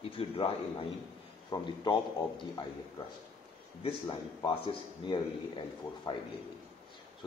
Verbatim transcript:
if you draw a line from the top of the iliac crust. This line passes nearly L four five level. So